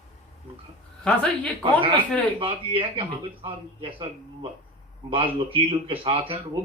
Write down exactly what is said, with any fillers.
खान साहब ये कौन मशवरे? बात ये है कि हामिद खान जैसा बाज वकील उनके साथ है, वो